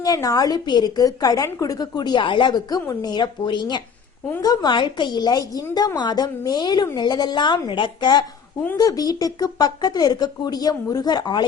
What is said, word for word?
நீங்க நாலு பேருக்கு கடன் கொடுக்கக்கூடிய அளவுக்கு முன்னேற போறீங்க. உங்க வாழ்க்கையில இந்த மாதம் மேலும் நல்லதெல்லாம் நடக்க உங்க வீட்டுக்கு பக்கத்துல இருக்கக்கூடிய முருகர் ஆலயம்